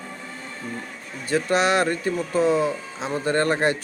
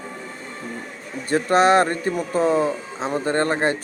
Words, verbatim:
যেটা রীতিমতো আমাদের এলাকায়